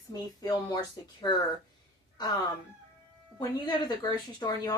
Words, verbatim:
me feel more secure. Um, when you go to the grocery store and you